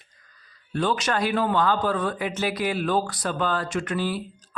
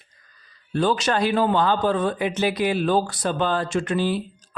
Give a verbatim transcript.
લોકશાહીનો મહાપર્વ એટલે કે લોકસભા ચૂંટણી